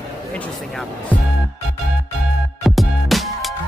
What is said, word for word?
interesting happens.